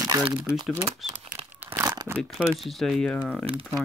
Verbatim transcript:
Dragon booster box. But the closest they are in price